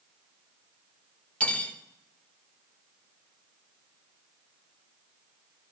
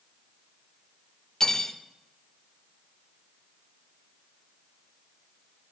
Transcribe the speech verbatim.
(no speech)